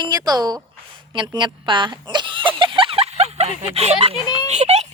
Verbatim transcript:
Ito, ngat-ngat pa.